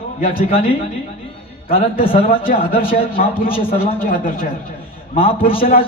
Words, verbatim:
या ठिकाणी, कारण ते सर्वांचे आदर्श आहेत, महापुरुष सर्वांचे आदर्श आहेत। महापुरुषाला